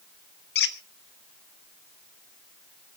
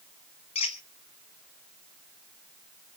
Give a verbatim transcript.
(no speech)